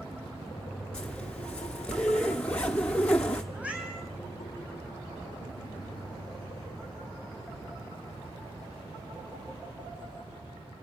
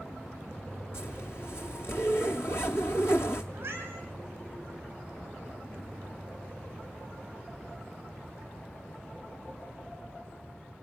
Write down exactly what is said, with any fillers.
(no speech)